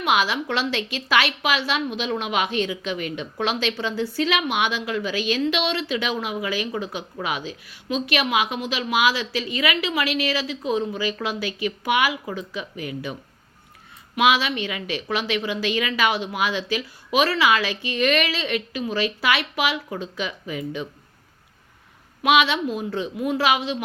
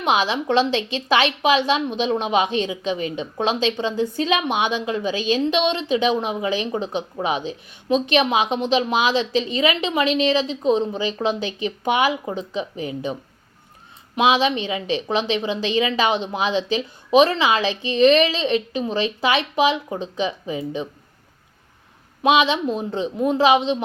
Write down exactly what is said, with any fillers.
மாதம் குழந்தைக்கு தாய்ப்பால் தான் முதல் உணவாக இருக்க வேண்டும். குழந்தை பிறந்து சில மாதங்கள் வரை எந்த ஒரு திட உணவுகளையும் கொடுக்கக்கூடாது. முக்கியமாக முதல் மாதத்தில் இரண்டு மணி நேரத்துக்கு ஒரு முறை குழந்தைக்கு பால் கொடுக்க வேண்டும். மாதம் இரண்டு குழந்தை பிறந்த இரண்டாவது மாதத்தில் ஒரு நாளைக்கு ஏழு எட்டு முறை தாய்ப்பால் கொடுக்க வேண்டும். மாதம் மூன்று மூன்றாவது